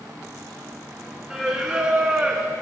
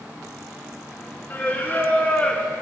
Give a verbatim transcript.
(no speech)